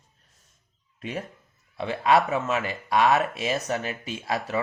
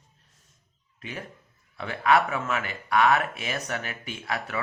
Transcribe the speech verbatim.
Clear? હવે આ પ્રમાણે આર, એસ અને ટી આ ત્રણ